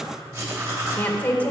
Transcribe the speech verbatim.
Can't say too